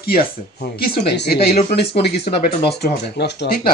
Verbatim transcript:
কি আছে কিছু নেই, এটা ইলেকট্রনিক্স কোনো কিছু না, এটা নষ্ট হবে, ঠিক না।